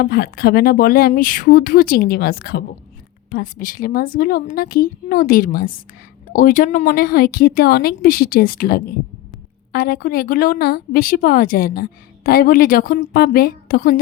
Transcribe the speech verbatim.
ভাত খাবে না বলে আমি শুধু চিংড়ি মাছ খাবো। পাঁচমিশালি মাছগুলো নাকি নদীর মাছ, ওই জন্য মনে হয় খেতে অনেক বেশি টেস্ট লাগে। আর এখন এগুলোও না বেশি পাওয়া যায় না, তাই বলি যখন পাবে তখন